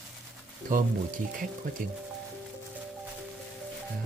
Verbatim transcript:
Thơm mùi chi khác quá chừng.